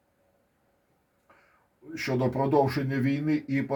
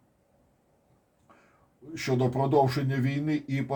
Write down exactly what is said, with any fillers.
щодо продовження війни і